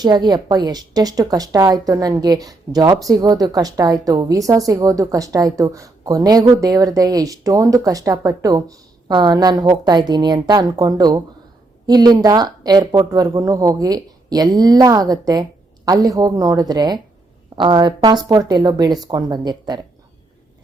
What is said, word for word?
ಖುಷಿಯಾಗಿ ಅಪ್ಪ ಎಷ್ಟೆಷ್ಟು ಕಷ್ಟ ಆಯಿತು, ನನಗೆ ಜಾಬ್ ಸಿಗೋದು ಕಷ್ಟ ಆಯಿತು, ವೀಸಾ ಸಿಗೋದು ಕಷ್ಟ ಆಯಿತು, ಕೊನೆಗೂ ದೇವರ ದಯೆ ಇಷ್ಟೊಂದು ಕಷ್ಟಪಟ್ಟು ನಾನು ಹೋಗ್ತಾ ಇದ್ದೀನಿ ಅಂತ ಅಂದ್ಕೊಂಡು ಇಲ್ಲಿಂದ ಏರ್ಪೋರ್ಟ್ವರೆಗೂ ಹೋಗಿ ಎಲ್ಲ ಆಗುತ್ತೆ. ಅಲ್ಲಿ ಹೋಗಿ ನೋಡಿದ್ರೆ ಪಾಸ್ಪೋರ್ಟ್ ಎಲ್ಲೋ ಬೀಳಿಸ್ಕೊಂಡು ಬಂದಿರ್ತಾರೆ.